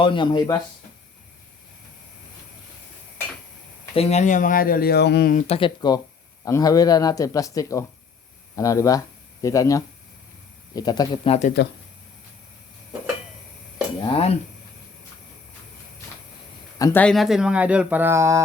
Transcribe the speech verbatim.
niya mahibas. Tingnan niyo mga idol yung takip ko. Ang hawira natin plastic oh. Ano di ba? Kita niyo? Itatakip natin to. Yan. Antayin natin mga idol para